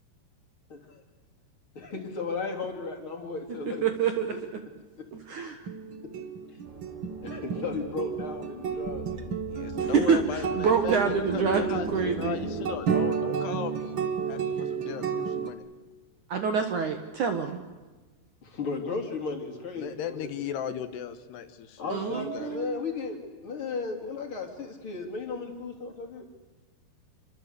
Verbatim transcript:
So when I ain't hungry right now, I'm waiting till until he broke down in the drugs. Yes, don't worry about it. Broke down in the drugs is crazy. No, you shut up. Don't, don't call me. Asking for some damn grocery money. I know that's right. Tell him. But grocery money is crazy. That, that nigga eat all your damn snacks and shit. I'm like, man, we get, man, when I got six kids, man, you know how many food stamps I get?